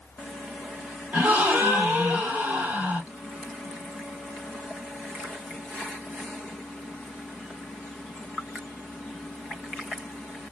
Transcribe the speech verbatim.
(no speech)